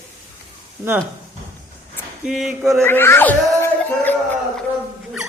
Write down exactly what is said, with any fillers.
না কি করে রে